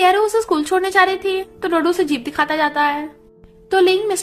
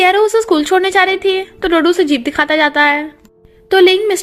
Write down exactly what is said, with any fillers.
यारो उसे स्कूल छोड़ने जा रही थी तो डोडू उसे जीप दिखाता जाता है तो लिंग